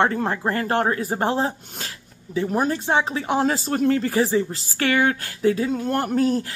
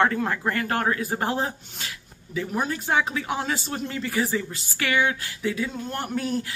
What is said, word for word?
regarding my granddaughter Isabella. They weren't exactly honest with me because they were scared. They didn't want me